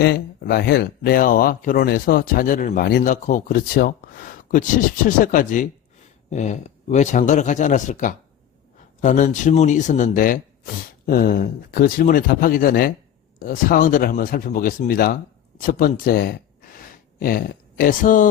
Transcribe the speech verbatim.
라헬, 레아와 결혼해서 자녀를 많이 낳고 그렇죠. 그 칠십칠 세까지 예, 왜 장가를 가지 않았을까? 라는 질문이 있었는데 어, 그 질문에 답하기 전에 상황들을 한번 살펴보겠습니다. 첫 번째, 예, 에서